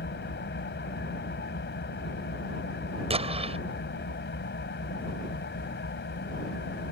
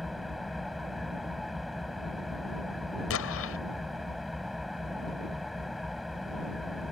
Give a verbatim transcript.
(no speech)